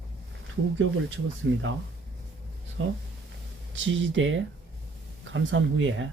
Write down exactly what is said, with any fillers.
두 겹을 접었습니다. 그래서 지지대 감싼 후에